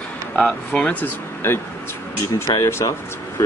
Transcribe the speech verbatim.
Uh, performance is, uh, you can try it yourself. It's